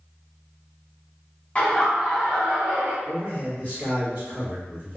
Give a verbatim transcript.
Overhead, the sky was covered with